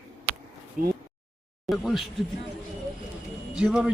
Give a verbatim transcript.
পরিস্থিতি যেভাবে